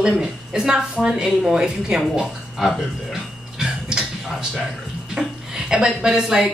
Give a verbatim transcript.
limit. It's not fun anymore if you can't walk. I've been there. I've staggered. but but it's like